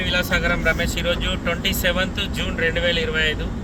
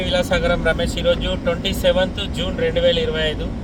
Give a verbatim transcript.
విలాసాగరం రమేష్. ఈరోజు twenty seventh June రెండు వేల ఇరవై ఐదు